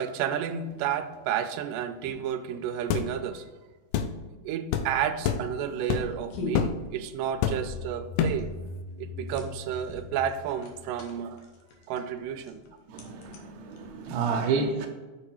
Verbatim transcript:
like channeling that passion and teamwork into helping others. It adds another layer of meaning. It's not just a play, it becomes a, a platform from uh, contribution. Uh, it